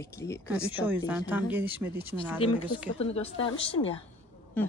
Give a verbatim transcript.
Üç o yüzden tam gelişmediği için herhalde öyle gözüküyor. Fıstığını göstermiştim ya. Hı.